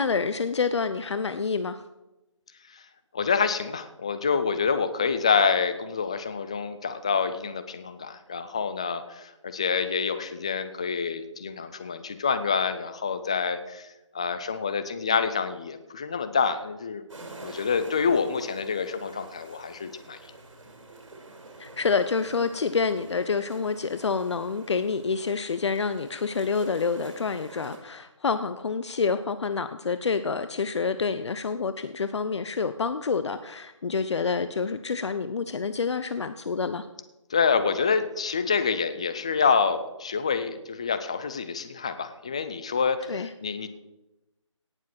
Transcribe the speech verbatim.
样的人生阶段你还满意吗？我觉得还行吧，我就我觉得我可以在工作和生活中找到一定的平衡感，然后呢，而且也有时间可以经常出门去转转，然后在啊、呃生活的经济压力上也不是那么大，但是我觉得对于我目前的这个生活状态，我还是挺满意的。是的，就是说，即便你的这个生活节奏能给你一些时间，让你出去溜达溜达、转一转，换换空气、换换脑子，这个其实对你的生活品质方面是有帮助的。你就觉得，就是至少你目前的阶段是满足的了。对，我觉得其实这个也也是要学会，就是要调试自己的心态吧。因为你说对。你你